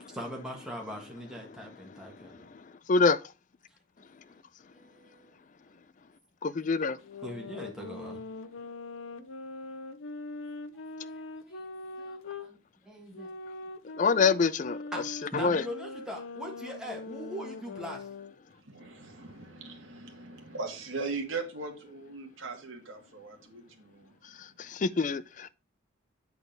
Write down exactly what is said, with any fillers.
Stop at Bashar Bash and type in, type in. Who there? Coffee J there? Yeah, it's a go. I want to have a bitch in a shit. What do you have? Who you do blast? Yeah, you get what translated come from what which